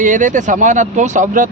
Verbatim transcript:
ఏదైతే సమానత్వం సౌభ్రత